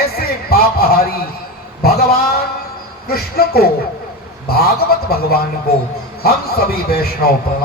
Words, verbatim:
ऐसे पापहारी भगवान कृष्ण को, भागवत भगवान को हम सभी वैष्णव